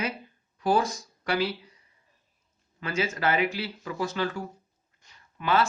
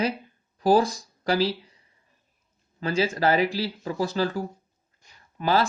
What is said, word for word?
आहे फोर्स कमी, म्हणजेच डायरेक्टली प्रोपोर्शनल टू मास